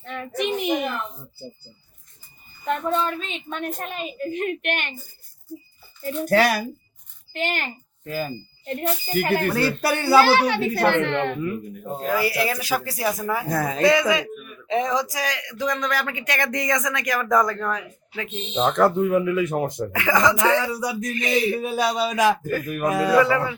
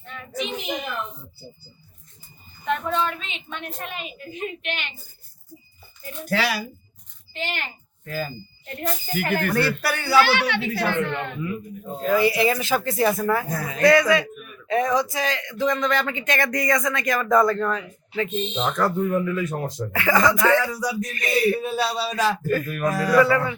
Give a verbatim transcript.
চিনি, আচ্ছা আচ্ছা, তারপরে অরবিট মানে শালা ট্যাং, এটা ট্যাং ট্যাং ট্যাং, এটা হচ্ছে মানে ইফতারির যাবতীয় জিনিস আছে। এখানে সবকিছু আছে না? এই হচ্ছে দোকানদার ভাই, আপনি কি টাকা দিয়ে গেছেন নাকি আবার দেওয়া লাগবে নাকি? টাকা দুই বান্ডিলেই সমস্যা, না আর উধার দিলে হলে হবে না, দুই বান্ডিল